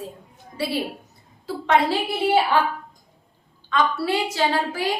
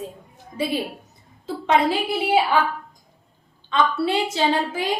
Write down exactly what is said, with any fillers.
देखिए, तो पढ़ने के लिए आप अपने चैनल पे